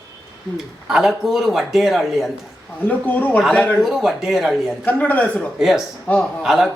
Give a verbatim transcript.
ಅಲಕೂರು ವಡ್ಡೇರಹಳ್ಳಿ ಅಂತ. ಅಲಕೂರು ವಡ್ಡೇರಹಳ್ಳಿ ಅಂತ ಕನ್ನಡದ ಹೆಸರು. ಎಸ್.